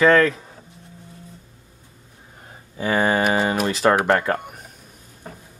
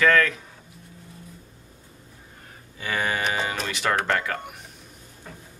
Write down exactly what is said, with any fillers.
Okay. And we start her back up.